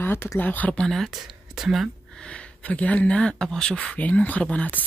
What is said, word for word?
طلعوا خربانات تمام، فقالنا ابغى اشوف يعني مو خربانات